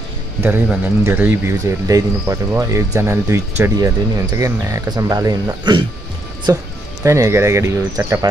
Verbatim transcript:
धेरै भन्दा पनि धेरै भ्युजहरू ल्याइदिनु पर्यो भयो एकजनाले दुईचोटि हेर्दै नि हुन्छ के माया कसम भाले हिँड्न सो त्यही नै केटाकेटीको चट्टा